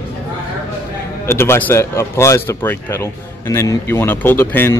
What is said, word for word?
a device that applies the brake pedal, and then you want to pull the pin